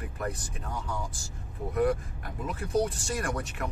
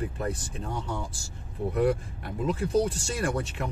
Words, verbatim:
place in our hearts for her, and we're looking forward to seeing her when she comes.